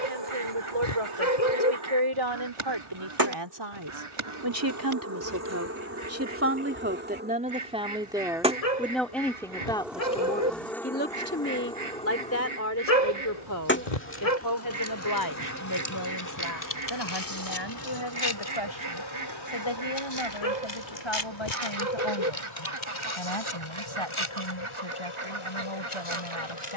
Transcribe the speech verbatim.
campaign with Lord Rufford was to be carried on in part beneath her aunt's eyes. When she had come to Mistletoe, she had fondly hoped that none of the family there would know anything about Mister Morgan. He looks to me like that artist Edgar Poe, if Poe had been obliged to make millions laugh. Then a hunting man, who had heard the question, said that he and another intended to travel by train to Oundle. An argument sat between Sir Geoffrey and an old gentleman out of